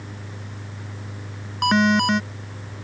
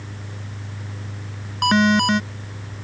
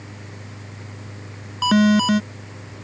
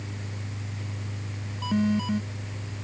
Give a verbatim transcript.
(no speech)